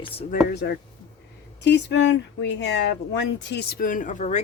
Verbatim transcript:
So there's our teaspoon. We have one teaspoon of oregano.